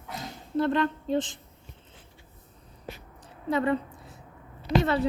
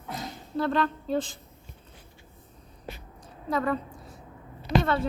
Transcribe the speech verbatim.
Dobra, już. Dobra. Nieważne.